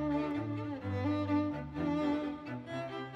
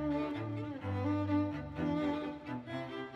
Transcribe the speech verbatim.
(no speech)